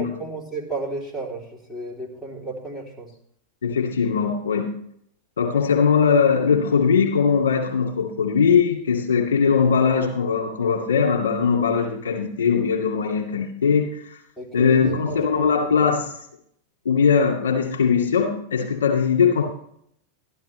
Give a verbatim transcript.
Commencer par les charges, c'est les premi- la première chose. Effectivement, oui. Donc, concernant le, le produit, comment va être notre produit, qu'est-ce- quel est l'emballage qu'on va, qu'on va faire, un, ba- un emballage de qualité ou bien de moyenne qualité. Et quelle est Euh, concernant la l'idée? place ou bien la distribution, est-ce que tu as des idées?